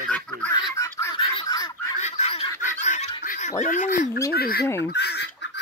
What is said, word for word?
Olha a mangueira, gente.